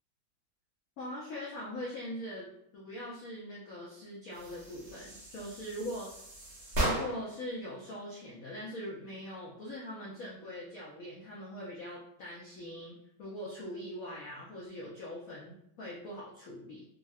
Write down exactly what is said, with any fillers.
滑雪场会限制的主要是那个私交的部分，就是如果如果是有收钱的，但是没有不是他们正规的教练，他们会比较担心，如果出意外啊，或是有纠纷会不好处理。